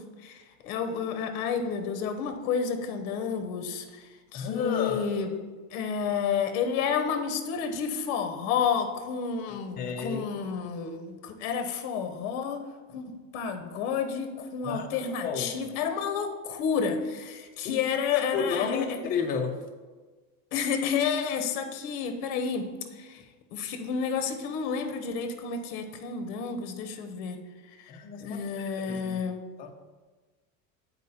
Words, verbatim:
É, ai, meu Deus, é alguma coisa Candangos que é, ele é uma mistura de forró com, É, com, com- era forró com pagode com uau! alternativo. Era uma loucura que era, O nome é era incrível. é, é, só que, peraí, o fi- o negócio é que eu não lembro direito como é que é Candangos, deixa eu ver. Ah, mas bacana mesmo. É, Tá?